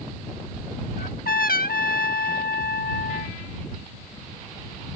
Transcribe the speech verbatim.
(no speech)